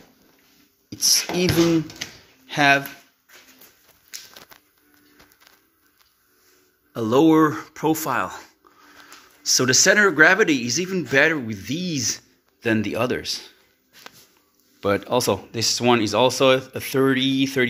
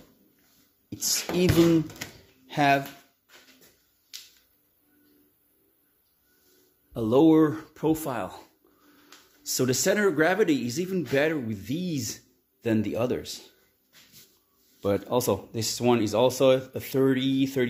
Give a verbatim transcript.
It's even have a lower profile. So the center of gravity is even better with these than the others. But also, this one is also a thirty, thirty